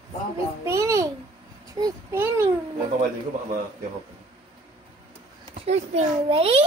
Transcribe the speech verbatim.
She's spinning. She's spinning. She's spinning. Ready?